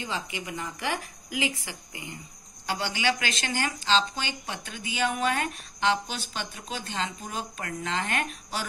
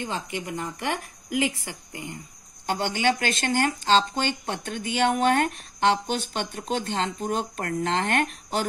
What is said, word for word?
वाक्य बनाकर लिख सकते हैं। अब अगला प्रश्न है, आपको एक पत्र दिया हुआ है, आपको उस पत्र को ध्यानपूर्वक पढ़ना है और